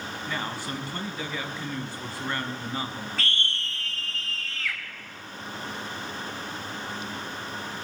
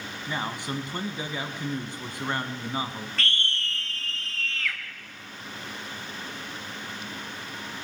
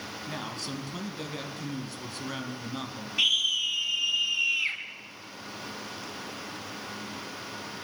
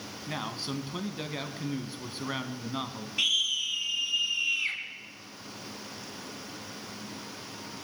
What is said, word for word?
Now, some twenty dugout canoes were surrounding the Napo.